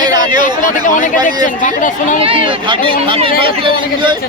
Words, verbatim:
এর আগেও অনেকে দেখছেন বাঁকুড়া সোনামুখী